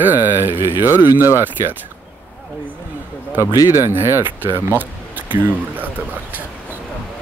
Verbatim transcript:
Det gjør underverker. Da blir den helt matt gul etter hvert.